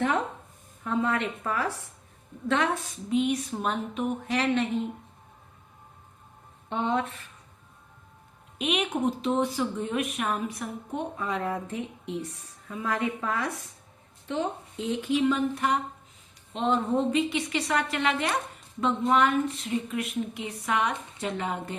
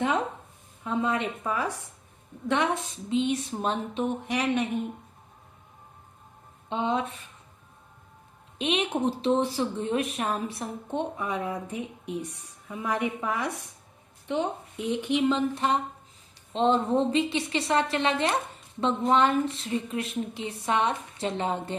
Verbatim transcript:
तब हमारे पास दस बीस मन तो है नहीं, और एक हुतो सो गयो श्याम संग को आराधे ईस। हमारे पास तो एक ही मन था और वो भी किसके साथ चला गया? भगवान श्री कृष्ण के साथ चला गया।